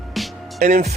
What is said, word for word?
And in